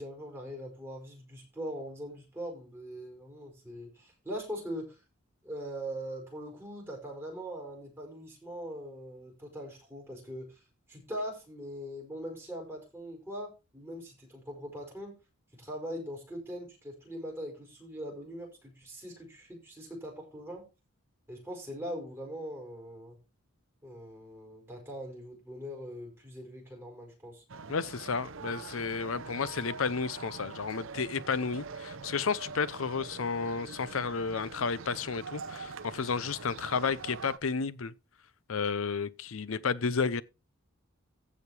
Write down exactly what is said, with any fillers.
si un jour j'arrive à pouvoir vivre du sport en faisant du sport, bon, ben, vraiment, c'est... Là, je pense que euh, pour le coup, tu atteins vraiment un épanouissement euh, total, je trouve, parce que tu taffes, mais bon, même s'il y a un patron ou quoi, ou même si tu es ton propre patron, tu travailles dans ce que t'aimes, tu te lèves tous les matins avec le sourire, la bonne humeur, parce que tu sais ce que tu fais, tu sais ce que tu apportes aux gens. Et je pense que c'est là où vraiment euh, euh, t'atteins un niveau de bonheur euh, plus élevé que la normale, je pense. Ouais, c'est ça. Bah, c'est... Ouais, pour moi, c'est l'épanouissement, ça. Genre en mode, t'es épanoui. Parce que je pense que tu peux être heureux sans, sans faire le... un travail passion et tout, en faisant juste un travail qui est pas pénible, euh, qui n'est pas désagréable